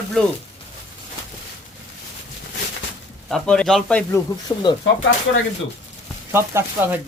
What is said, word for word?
Blue, তারপরে জলপাই blue, খুব সুন্দর, সব কাজ করা, কিন্তু সব কাজ করা থাকবে।